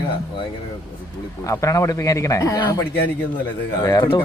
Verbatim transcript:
അപ്പനാണ് പഠിപ്പിക്കാനിരിക്കണേ? ഞാൻ പഠിക്കാനിരിക്കുന്നല്ലേ.